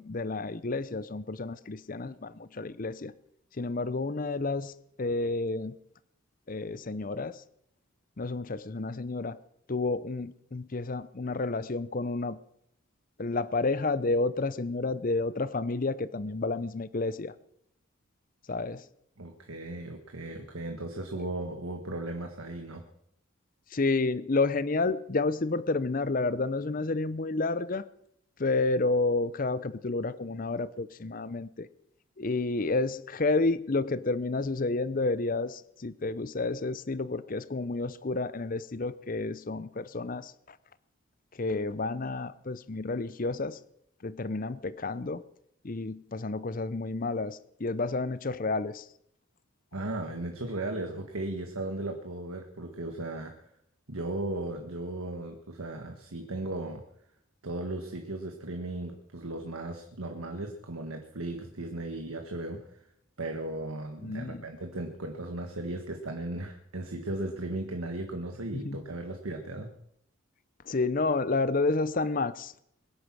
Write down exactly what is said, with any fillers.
de la iglesia, son personas cristianas, van mucho a la iglesia. Sin embargo, una de las eh, eh, señoras, no es un muchacho, es una señora, tuvo un, empieza una relación con una, la pareja de otra señora de otra familia que también va a la misma iglesia, ¿sabes? Ok, ok, ok, entonces hubo, hubo problemas ahí, ¿no? Sí, lo genial, ya estoy por terminar, la verdad no es una serie muy larga, pero cada capítulo dura como una hora aproximadamente. Y es heavy lo que termina sucediendo, deberías, si te gusta ese estilo, porque es como muy oscura en el estilo que son personas que van a, pues muy religiosas, que terminan pecando y pasando cosas muy malas. Y es basado en hechos reales. Ah, en hechos reales, ok, ¿y esa dónde la puedo ver? Porque, o sea, yo, yo, o sea, sí tengo todos los sitios de streaming, pues los más normales, como Netflix, Disney y H B O, pero de Mm. repente te encuentras unas series que están en, en sitios de streaming que nadie conoce y toca verlas pirateadas. Sí, no, la verdad esa está en Max.